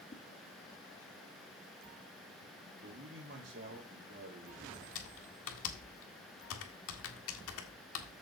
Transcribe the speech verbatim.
Deleting myself because